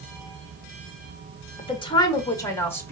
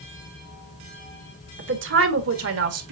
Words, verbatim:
At the time of which I now speak,